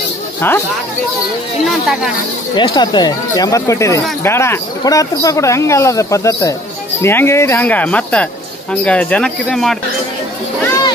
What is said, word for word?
ಎಷ್ಟತ್ತೆ? ಎಂಬತ್ತು ಕೊಟ್ಟಿರಿ. ಬೇಡ ಕೊಡ, ಹತ್ತು ರೂಪಾಯಿ ಕೊಡ. ಹಂಗಲ್ಲದ ಪದ್ಧತಿ. ನೀ ಹೆಂಗ ಹೇಳಿದಿ ಹಂಗ ಮತ್ತ ಹಂಗ ಜನಕ್ಕೆ ಇದೇ ಮಾಡಿ